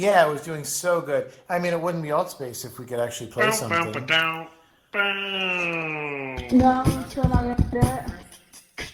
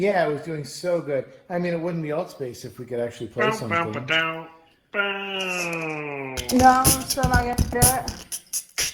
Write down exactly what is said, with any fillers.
Yeah, it was doing so good. I mean, it wouldn't be Altspace if we could actually play bow, something. Bow, bow, bow. No, I'm still not going to do it.